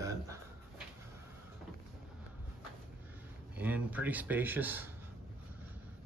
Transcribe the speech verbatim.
And pretty spacious.